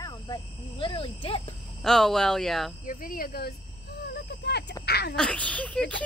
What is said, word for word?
down, but you literally dip. Oh, well, yeah. Your video goes, oh, look at that.